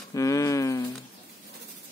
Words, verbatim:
Hmm.